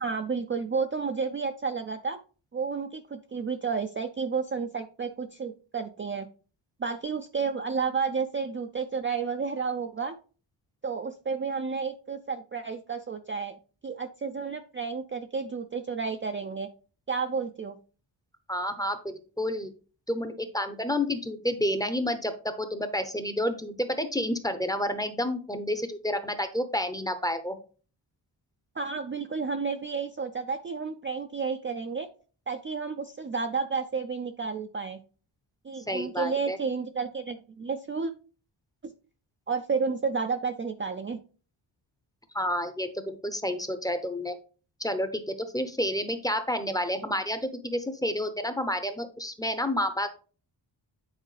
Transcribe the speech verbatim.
हाँ बिल्कुल, वो तो मुझे भी अच्छा लगा था। वो उनकी खुद की भी चॉइस है कि वो सनसेट पे कुछ करती हैं। बाकी उसके अलावा जैसे जूते चुराई वगैरह होगा, तो उस पे भी हमने एक सरप्राइज का सोचा है कि अच्छे से उन्हें प्रैंक करके जूते चुराई करेंगे। क्या बोलती हो? हाँ हाँ बिल्कुल। तुम उन एक काम करना, उनके जूते देना ही मत जब तक वो तुम्हें पैसे नहीं दे, और जूते पता है चेंज कर देना, वरना एकदम गंदे से जूते रखना ताकि वो पहन ही ना पाए वो। हाँ बिल्कुल, हमने भी यही सोचा था कि हम प्रैंक यही करेंगे ताकि हम उससे ज्यादा पैसे भी निकाल पाए, कि सही उनके बात लिए है। चेंज करके रखेंगे शूज और फिर उनसे ज्यादा पैसे निकालेंगे। हाँ ये तो बिल्कुल सही सोचा है तुमने। चलो ठीक है, तो फिर फेरे में क्या पहनने वाले हैं हमारे यहाँ तो, क्योंकि जैसे फेरे होते हैं ना तो हमारे यहाँ में उसमें है ना मामा